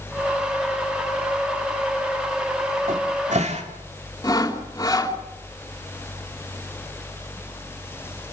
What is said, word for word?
(no speech)